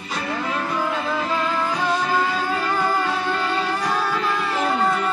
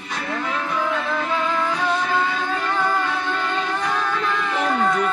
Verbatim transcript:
(no speech)